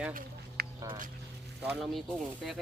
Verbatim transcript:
นะอ่าตอนเรามีกุ้งเต้